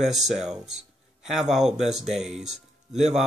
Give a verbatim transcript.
best selves, have our best days, live our